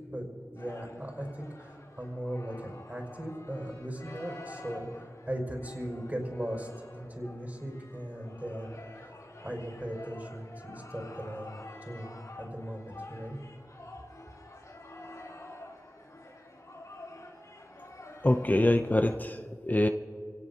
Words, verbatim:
But yeah, I think I'm more like an active uh, listener, so I tend to get lost into music and then I don't pay attention to stuff that I'm doing at the moment, you know? Okay, I got it. Uh,